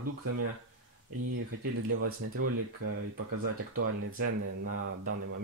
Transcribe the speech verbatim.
продуктами и хотели для вас снять ролик и показать актуальные цены на данный момент.